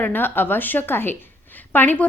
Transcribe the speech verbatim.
करणं आवश्यक आहे. पाणी